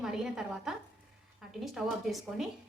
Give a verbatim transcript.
మరిగిన తర్వాత వాటిని స్టవ్ ఆఫ్ చేసుకొని